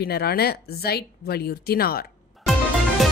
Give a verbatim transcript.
உறுப்பினரான ஜைட் வலியுறுத்தினார்.